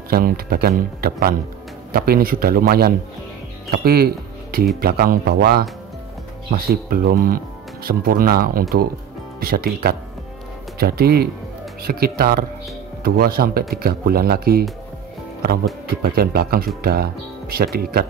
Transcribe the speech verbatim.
yang di bagian depan, tapi ini sudah lumayan. Tapi di belakang bawah masih belum sempurna untuk bisa diikat. Jadi sekitar dua sampai tiga bulan lagi rambut di bagian belakang sudah bisa diikat